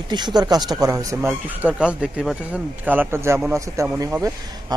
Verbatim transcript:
Multi সুতার কাজটা করা হয়েছে, মাল্টি সুতার কাজ দেখতে পাচ্ছেন, কালারটা যেমন আছে তেমনই হবে।